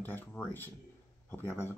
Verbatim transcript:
decoration. Hope you have a